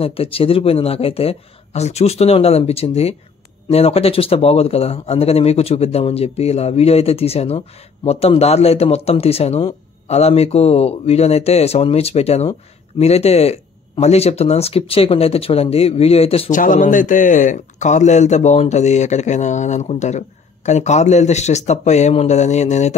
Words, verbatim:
అయితే చెదిరిపోయింది. నాకైతే అసలు చూస్తూనే ఉండాలనిపించింది. నేను ఒకటే చూస్తే బాగోదు కదా, అందుకని మీకు చూపిద్దామని చెప్పి ఇలా వీడియో అయితే తీశాను. మొత్తం దారిలో అయితే మొత్తం తీశాను. అలా మీకు వీడియోనైతే సెవెన్ మినిట్స్ పెట్టాను. మీరైతే మళ్ళీ చెప్తున్నాను, స్కిప్ చేయకుండా అయితే చూడండి. వీడియో అయితే చాలా మంది అయితే కార్లో వెళ్తే బాగుంటుంది ఎక్కడికైనా అని అనుకుంటారు, కానీ కార్లో వెళ్తే స్ట్రెస్ తప్ప ఏముండదని నేనైతే